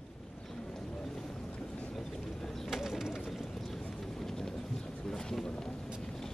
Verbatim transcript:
(no speech)